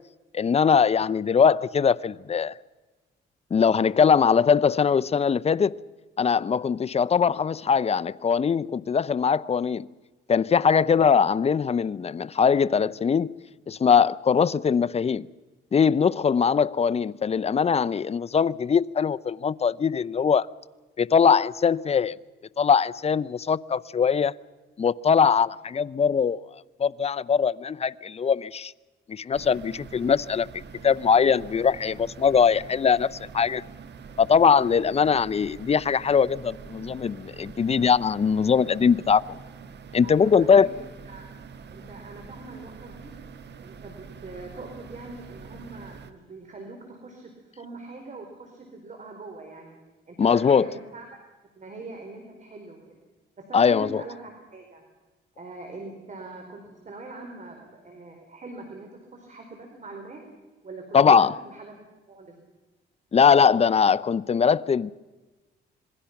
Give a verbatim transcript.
ان انا يعني دلوقتي كده في ال- لو هنتكلم على ثالثه ثانوي السنه اللي فاتت، انا ما كنتش يعتبر حافظ حاجه. يعني القوانين كنت داخل معايا القوانين. كان في حاجه كده عاملينها من من حوالي ثلاث سنين اسمها كراسه المفاهيم. دي بندخل معانا القوانين. فللامانه يعني النظام الجديد حلو في المنطقه دي, دي ان هو بيطلع انسان فاهم، بيطلع انسان مثقف شويه، مطلع على حاجات بره برضه يعني بره المنهج، اللي هو مش مش مثلا بيشوف المساله في كتاب معين بيروح يبصمجها يحلها نفس الحاجه. فطبعا للامانه يعني دي حاجه حلوه جدا في النظام الجديد يعني عن النظام القديم بتاعكم. انت ممكن طيب. انت انا فاهمه النقطه دي. انت بتقصد يعني ان هم بيخلوك تخش تصم حاجه وتخش تدلقها جوه، يعني انت مظبوط ما هي ان انت تحل وكده. بس انا ايوه عايزه مظبوط. اسالك على حاجه. آه انت كنت في الثانويه العامه آه حلمك ان انت تخش حاسبات ومعلومات، ولا كنت طبعا. مرتب حاجه ثانيه خالص؟ لا لا ده انا كنت مرتب